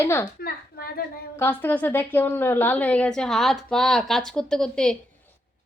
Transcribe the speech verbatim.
না কাছতে কাছতে দেখ কেমন লাল হয়ে গেছে হাত পা কাজ করতে করতে